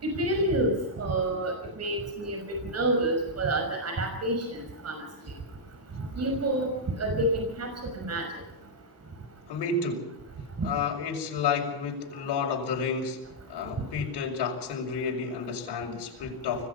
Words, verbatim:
It really is. Uh, it makes me a bit nervous for the other adaptations, honestly. You hope uh, they can capture the magic. Me too. Uh, it's like with Lord of the Rings, uh, Peter Jackson really understands the spirit of